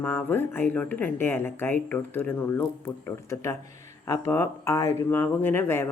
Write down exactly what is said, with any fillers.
മാവ് അതിലോട്ട് രണ്ട് ഏലക്കായ ഇട്ട് കൊടുത്ത് ഒരു നുള്ളു ഉപ്പിട്ട് കൊടുത്തിട്ടാ. അപ്പോൾ ആ അരിമാവ് ഇങ്ങനെ വേവ